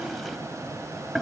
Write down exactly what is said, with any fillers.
(no speech)